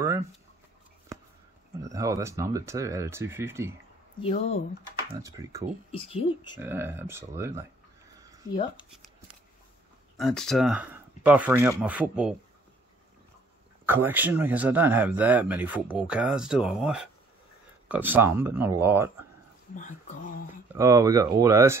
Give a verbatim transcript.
room. Oh, that's numbered too, out of two fifty. Yeah. That's pretty cool. It's huge. Yeah, absolutely. Yep. That's uh, buffering up my football collection because I don't have that many football cards, do I, wife? Got some, but not a lot. Oh my God. Oh, we got autos.